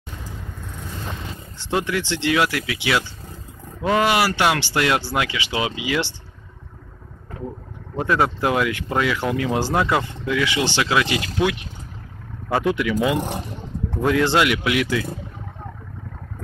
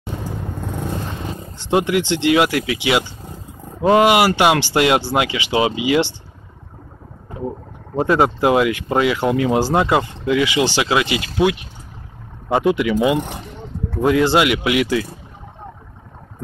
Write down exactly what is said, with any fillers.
сто тридцать девятый пикет. Вон там стоят знаки, что объезд. Вот этот товарищ проехал мимо знаков, решил сократить путь. А тут ремонт. Вырезали плиты.